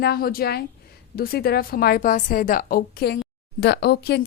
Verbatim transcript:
ना हो जाए। दूसरी तरफ हमारे पास है the oak king. The oak king